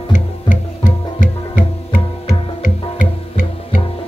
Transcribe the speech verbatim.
(no speech)